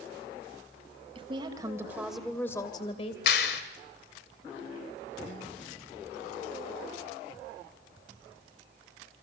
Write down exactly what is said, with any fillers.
If we had come to plausible results on the basis...